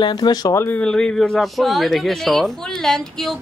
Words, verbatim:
Length में shawl भी मिल रही है व्यूअर्स आपको। ये देखिए शॉल फुल लेंथ के